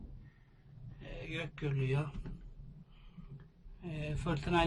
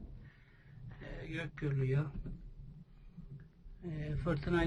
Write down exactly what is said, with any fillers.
e, gök gürlüyor. E, fırtına